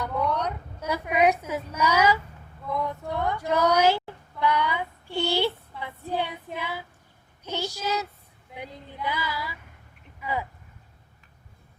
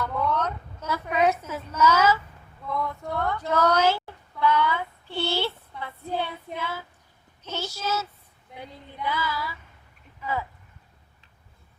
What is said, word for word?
Amor. The first is love, gozo, joy, paz, peace, paciencia, patience, benignidad, uh,